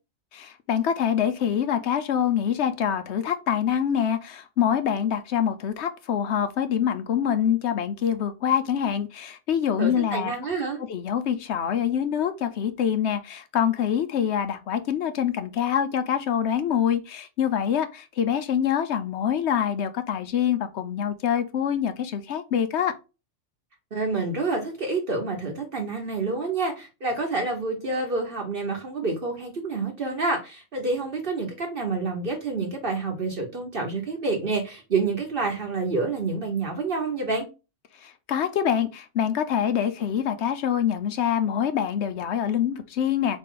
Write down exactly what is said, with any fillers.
Bạn có thể để khỉ và cá rô nghĩ ra trò thử thách tài năng nè. Mỗi bạn đặt ra một thử thách phù hợp với điểm mạnh của mình cho bạn kia vượt qua chẳng hạn. Ví dụ Thử như thách tài là năng á hả? thì giấu viên sỏi ở dưới nước cho khỉ tìm nè, còn khỉ thì à, đặt quả chín ở trên cành cao cho cá rô đoán mùi. Như vậy á thì bé sẽ nhớ rằng mỗi loài đều có tài riêng và cùng nhau chơi vui nhờ cái sự khác biệt á. Ê, mình rất là thích cái ý tưởng mà thử thách tài năng này luôn á nha, là có thể là vừa chơi vừa học nè mà không có bị khô khan chút nào hết trơn đó. Vậy thì không biết có những cái cách nào mà lồng ghép thêm những cái bài học về sự tôn trọng sự khác biệt nè, giữa những cái loài hoặc là giữa là những bạn nhỏ với nhau không vậy bạn? Có chứ bạn, bạn có thể để khỉ và cá rô nhận ra mỗi bạn đều giỏi ở lĩnh vực riêng nè.